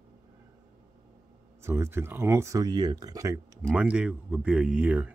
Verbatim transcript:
So it's been almost a year. I think Monday will be a year